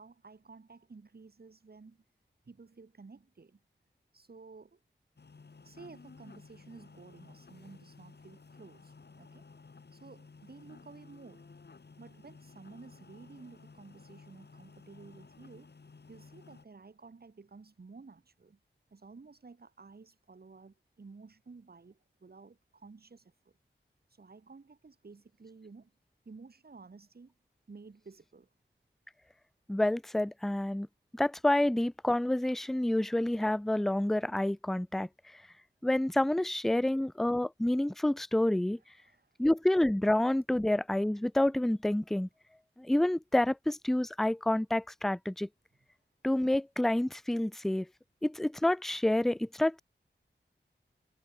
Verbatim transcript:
how eye contact increases when people feel connected. So, say if a conversation is boring or someone does not feel close, okay? So they look away more. But when someone is really into the conversation or comfortable with you, you'll see that their eye contact becomes more natural. It's almost like our eyes follow our emotional vibe without conscious effort. So eye contact is basically, you know, emotional honesty made visible. Well said, and that's why deep conversation usually have a longer eye contact. When someone is sharing a meaningful story, you feel drawn to their eyes without even thinking. Even therapists use eye contact strategic to make clients feel safe. It's it's not sharing, it's not